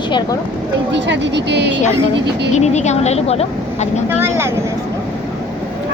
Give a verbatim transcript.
share করো দিশা দিদিকে share করো দিদিকে কেমন লাগলো বলো আজকে কেমন লাগলো